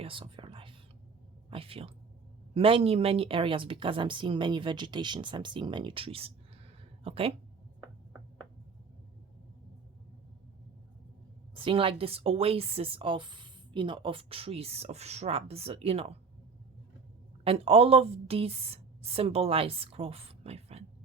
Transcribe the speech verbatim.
areas of your life, I feel. Many, many areas, because I'm seeing many vegetations, I'm seeing many trees. Okay? Seeing like this oasis of, you know, of trees, of shrubs, you know. And all of these symbolize growth, my friend.